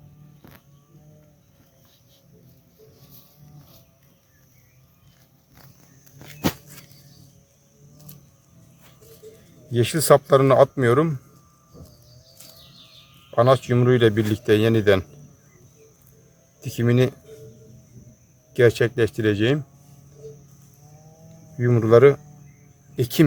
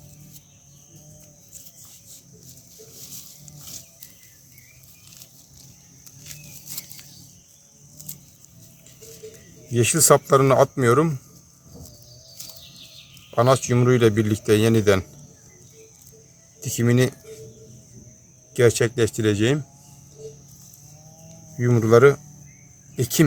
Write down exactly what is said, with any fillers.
Yeşil saplarını atmıyorum. Anaç yumruğuyla birlikte yeniden dikimini gerçekleştireceğim. Yumruları ekim